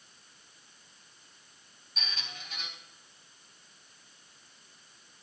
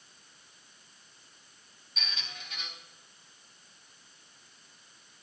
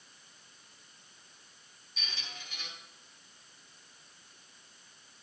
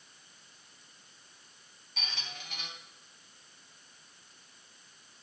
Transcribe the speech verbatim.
(no speech)